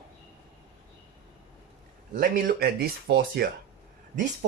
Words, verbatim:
Let me look at this force here. This